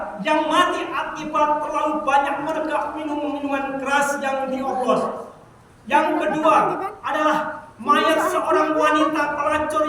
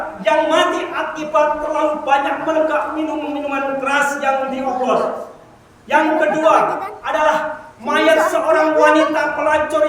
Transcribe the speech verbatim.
yang mati akibat terlalu banyak mereka minum minuman keras yang dioplos. Yang kedua adalah mayat seorang wanita pelacur